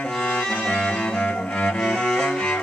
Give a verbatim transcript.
(no speech)